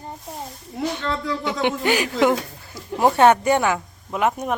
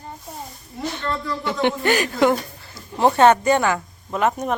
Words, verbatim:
মুখ হাত দিয়ে না বলো আপনি